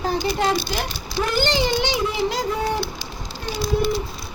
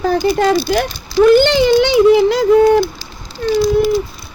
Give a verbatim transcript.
பாக்கெட்டா இருக்கு. உள்ள எல்லாம் இது என்னது?